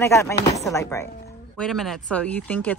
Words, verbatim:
I got my new Celebrite. Wait a minute, so you think it's